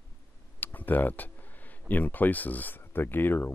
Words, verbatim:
that in places the gator